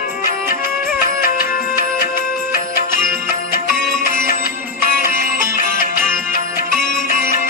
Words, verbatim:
(no speech)